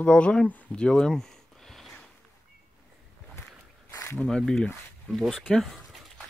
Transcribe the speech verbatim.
Продолжаем, делаем. Мы набили доски.